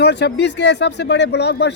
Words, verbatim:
दो हज़ार छब्बीस के सबसे बड़े ब्लॉकबस्टर